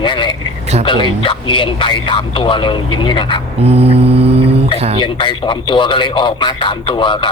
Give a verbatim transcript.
นั่นแหละก็เลยจับเรียงไปสามตัวเลยอย่างนี้นะครับอืมจับเรียงไปสามตัวก็เลยออกมาสามตัวครับ